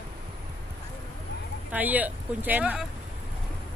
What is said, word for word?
Ayo kuncen.